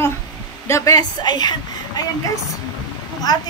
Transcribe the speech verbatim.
The best. Ayan. Ayan guys. Kung ate